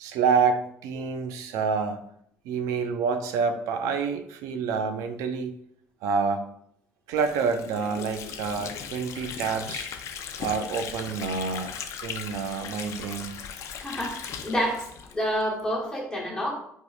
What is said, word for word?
Slack, Teams, uh, email, WhatsApp. I feel uh, mentally uh, cluttered, uh, like uh, twenty tabs are open uh, in uh, my brain. That's the perfect analog.